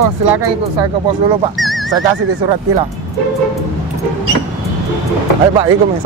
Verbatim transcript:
Oh, silakan ikut saya ke pos dulu, Pak. Saya kasih di surat tilang. Ayo, Pak, ikut.